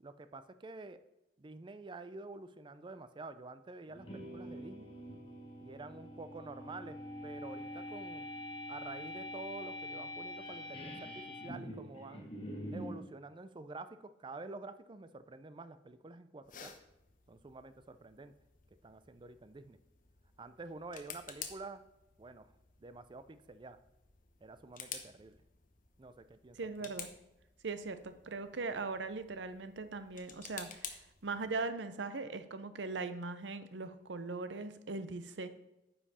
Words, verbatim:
Lo que pasa es que Disney ya ha ido evolucionando demasiado. Yo antes veía las películas de Disney y eran un poco normales, pero ahorita con, a raíz de todo lo que le van poniendo con la inteligencia artificial y cómo van evolucionando en sus gráficos, cada vez los gráficos me sorprenden más. Las películas en cuatro K son sumamente sorprendentes que están haciendo ahorita en Disney. Antes uno veía una película, bueno, demasiado pixeleada. Era sumamente terrible. No sé qué piensas. Sí, es verdad. Sí, es cierto. Creo que ahora literalmente también, o sea, más allá del mensaje, es como que la imagen, los colores, el diseño